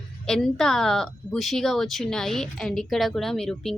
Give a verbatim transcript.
ఎంత బుషీగా వచ్చినాయి. అండ్ ఇక్కడ కూడా మీరు పింక్